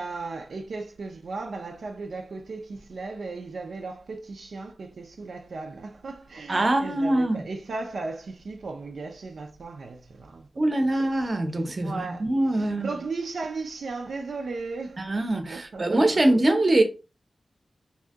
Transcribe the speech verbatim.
Euh, et qu'est-ce que je vois? Ben, la table d'à côté qui se lève et ils avaient leur petit chien qui était sous la table. Et, je l'avais pas- Ah, et ça, ça a suffi pour me gâcher ma soirée, tu vois. oh là là, donc c'est Ouais. vraiment... euh, Donc ni chat ni chien, désolé. ah. Bah, moi, j'aime bien les...